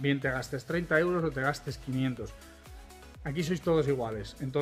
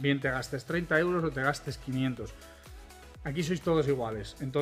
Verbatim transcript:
bien te gastes treinta euros o te gastes quinientos. Aquí sois todos iguales. Entonces